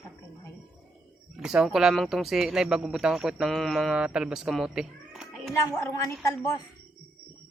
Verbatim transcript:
Gisaon ko lamang tong si Nay bago butang ko ng mga talbos kamote. Ay ilang warong ani talbos.